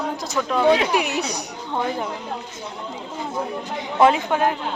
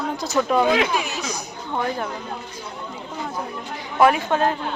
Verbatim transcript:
মনে হচ্ছে ছোট হবে, হয়ে যাবে মনে হচ্ছে। অলিভ কালারের